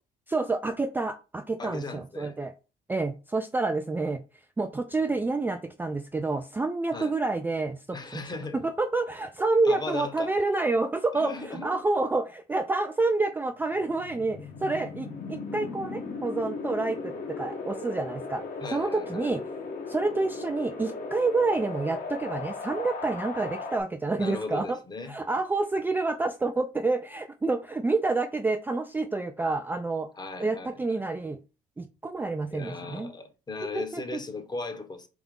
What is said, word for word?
そうそう、開けた、開け開けちゃうんでたんですよ、すね。それで。ええ、そしたらですね、もう途中で嫌になってきたんですけど、さんびゃくはい。ぐらいでストップしました。あ、まさんびゃくだあった。も食べれないよ。そう、アホ。いや、た、さんびゃくも食べる前に、それ、い、一回こうね、保存とライクってか押すじゃないですか。そのはいはいはい。時に、それと一緒にいっかいぐらいでもやっとけばね、さんびゃっかいなんかができたわけじゃないなるほどですですか。ね。アホすぎる私と思って、あの、見ただけで楽しいというか、あの、はいやった気にはいはい。なり、一個もやりまいせんでしたね。やー、いやー エスエヌエス の怖いとこ